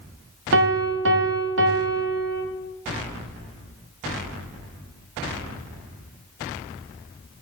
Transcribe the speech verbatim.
(no speech)